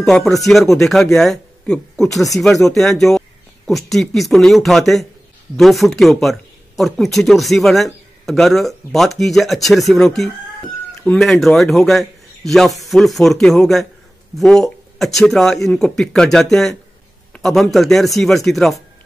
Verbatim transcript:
तौर पर रिसीवर को देखा गया है कि कुछ रिसीवर्स होते हैं जो कुछ टीपीस को नहीं उठाते दो फुट के ऊपर, और कुछ जो रिसीवर हैं, अगर बात की जाए अच्छे रिसीवरों की, उनमें एंड्रॉयड हो गए या फुल फोर के हो गए, वो अच्छी तरह इनको पिक कर जाते हैं। अब हम चलते हैं रिसीवर्स की तरफ।